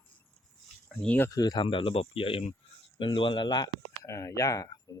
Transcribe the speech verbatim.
อันนี้ก็คือทำแบบระบบ อี เอ็ม ล้วนๆแล้วละอ่าหญ้าผม